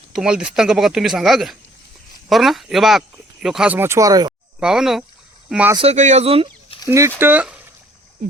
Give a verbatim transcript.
तुम्हाला दिसतं का बघा, तुम्ही सांगा ग बरं ना. हे बघ यो खास मछवार आहे भावानो. मासं काही अजून नीट